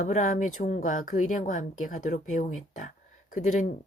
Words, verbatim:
아브라함의 종과 그 일행과 함께 가도록 배웅했다. 그들은